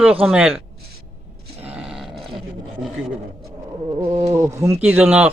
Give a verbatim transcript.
রকমের হুমকিজনক